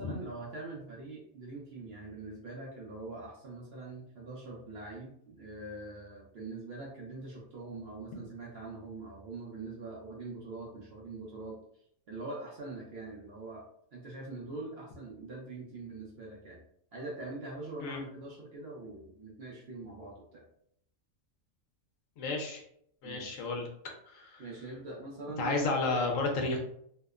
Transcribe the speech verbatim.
مثلا لو هتعمل فريق دريم تيم، يعني بالنسبة لك اللي هو أحسن مثلا حداشر لعيب، آه، بالنسبة لك اللي أنت شفتهم أو مثلا سمعت عنهم، أو هم بالنسبة واخدين بطولات مش واخدين بطولات، اللي هو الأحسن لك، يعني اللي هو أنت شايف إن دول أحسن، ده دريم تيم بالنسبة لك يعني. عايزك تعمل لي حداشر وأنا أعمل امم حداشر كده ونتناقش فيهم مع بعض وبتاع. ماشي ماشي ماشي. هقول لك. ماشي نبدأ انت مثلا. عايز على مر التاريخ؟